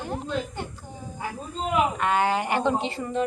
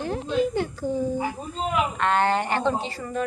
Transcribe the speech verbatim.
আর এখন কি সুন্দর